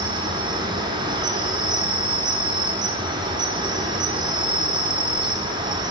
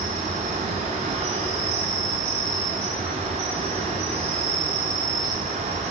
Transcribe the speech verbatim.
(no speech)